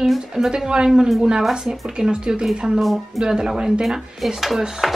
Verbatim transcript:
No tengo ahora mismo ninguna base porque no estoy utilizando durante la cuarentena. Esto es